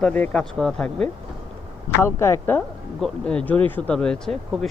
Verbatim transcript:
সুতা দিয়ে কাজ করা থাকবে, হালকা একটা জরি সুতা রয়েছে, খুবই